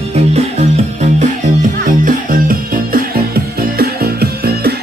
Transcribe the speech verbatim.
(no speech)